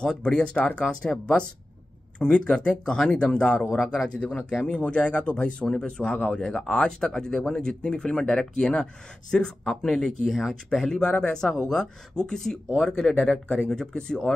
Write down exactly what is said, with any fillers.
बहुत बढ़िया star cast है। बस उम्मीद करते हैं कहानी दमदार हो, और अगर अजय देवगन का कैमी हो जाएगा तो भाई सोने पे सुहागा हो जाएगा। आज तक अजय देवगन ने जितनी भी फिल्में डायरेक्ट की है ना, सिर्फ अपने लिए की है। आज पहली बार अब ऐसा होगा वो किसी और के लिए डायरेक्ट करेंगे, जब किसी और